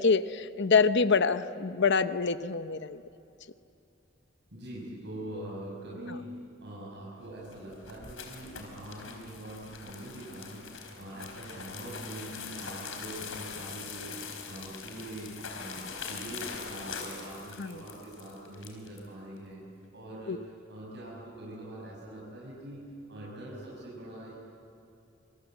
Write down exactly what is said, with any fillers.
कि डर भी बढ़ा बढ़ा लेती हूँ मेरा ये। जी, जी, जी। तो अ, कभी हाँ। अ, आपको ऐसा लगता है कि अ, आत्मविश्वास में कमी के कारण अ, ऐसा संभव हो कि आपको इतने सालों से अ, पूरे अ, चीज़ें एक साथ हाँ, आत्मविश्वास के साथ नहीं कर पा रहे हैं? और जी। अ, क्या आपको कभी-कभार ऐसा लगता है कि अ, डर सबसे बड़ा